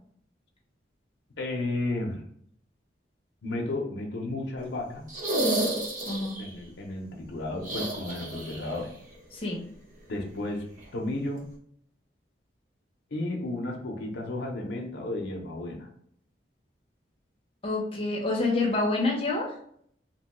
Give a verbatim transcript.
Eh, meto, meto mucha albahaca Ujú. en el, en el triturador, pues como en el procesador. Sí. Después tomillo y unas poquitas hojas de menta o de hierbabuena. Ok, o sea, ¿hierbabuena lleva?